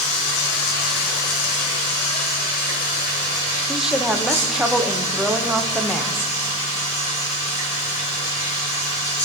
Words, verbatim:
We should have less trouble in throwing off the mask.